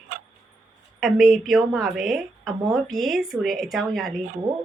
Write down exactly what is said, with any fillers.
အမေပြောမှပဲအမောပြေဆိုတဲ့အကြောင်းအရာလေးကို